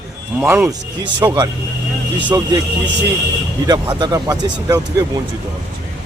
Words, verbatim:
মানুষ কৃষক আর কি কৃষক যে কৃষি এটা ভাতাটা পাচ্ছে সেটাও থেকে বঞ্চিত হচ্ছে।